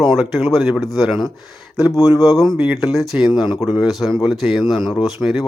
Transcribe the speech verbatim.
പ്രോഡക്റ്റുകൾ പരിചയപ്പെടുത്തി തരാണ്. ഇതിൽ ഭൂരിഭാഗം വീട്ടിൽ ചെയ്യുന്നതാണ്, കുടിൽ വ്യവസായം പോലെ ചെയ്യുന്നതാണ്. റോസ്മേരി